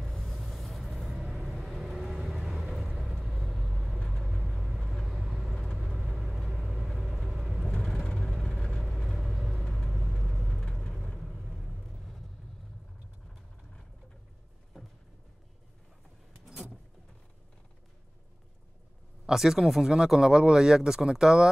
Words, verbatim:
Así es como funciona con la válvula jack desconectada.